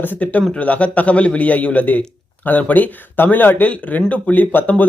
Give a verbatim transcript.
அரசு திட்டமிட்டுள்ளதாக தகவல் வெளியாகியுள்ளது. அதன்படி தமிழ்நாட்டில் ரெண்டு புள்ளி பத்தொன்பது